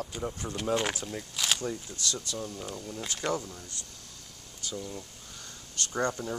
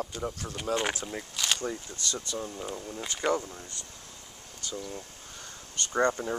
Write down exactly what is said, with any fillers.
chopped it up for the metal to make the plate that sits on uh, when it's galvanized. So scrapping everything.